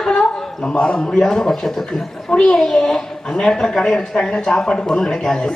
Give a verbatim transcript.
நம்மளால முடியாத பட்சத்துக்கு புரியலையே அந்நேரத்துல கடை அடிச்சுட்டாங்கன்னா சாப்பாட்டுக்கு ஒண்ணும் கிடைக்காது.